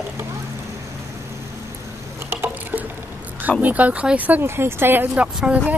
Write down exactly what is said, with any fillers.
Can we go closer in case they end up throwing it?